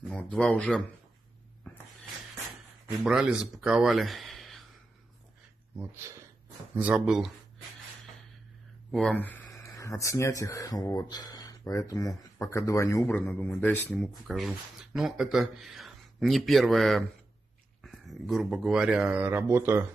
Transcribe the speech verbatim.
Вот, два уже убрали, запаковали. Вот, забыл вам отснять их, вот, поэтому пока два не убрано, думаю, дай сниму, покажу. Ну, это не первая, грубо говоря, работа